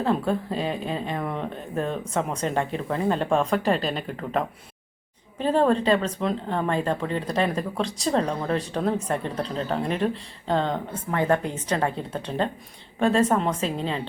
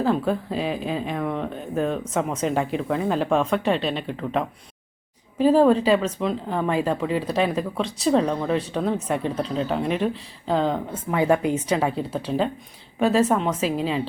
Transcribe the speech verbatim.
നമുക്ക് ഇത് സമോസ ഉണ്ടാക്കിയെടുക്കുകയാണെങ്കിൽ നല്ല പെർഫെക്റ്റ് ആയിട്ട് തന്നെ കിട്ടും കേട്ടോ. പിന്നെ ഇതാ ഒരു ടേബിൾ സ്പൂൺ മൈദാപ്പൊടി എടുത്തിട്ട് അതിനകത്തേക്ക് കുറച്ച് വെള്ളം കൂടെ ഒഴിച്ചിട്ടൊന്ന് മിക്സാക്കി എടുത്തിട്ടുണ്ട് കേട്ടോ. അങ്ങനെ ഒരു മൈദ പേസ്റ്റ് ഉണ്ടാക്കി എടുത്തിട്ടുണ്ട്. അപ്പോൾ ഇത് സമോസ എങ്ങനെയാണ്